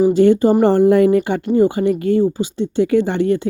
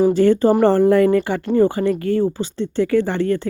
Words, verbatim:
যেহেতু আমরা অনলাইনে কাটিনি, ওখানে গিয়ে উপস্থিত থেকে দাঁড়িয়ে থেকে